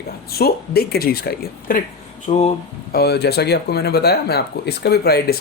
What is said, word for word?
सो देख के चीज़ खाइए, करेक्ट। सो so, uh, जैसा कि आपको मैंने बताया, मैं आपको इसका भी प्राइस